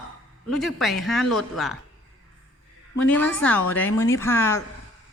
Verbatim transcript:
รู้จักไปห้ารถว่ะมื้อนี้วันเสาร์ได้มื้อนี้พา